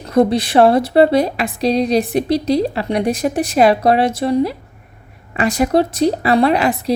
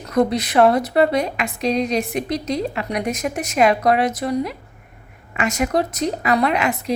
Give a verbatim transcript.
খুবই সহজভাবে আজকের এই রেসিপিটি আপনাদের সাথে শেয়ার করার জন্য। আশা করছি আমার আজকের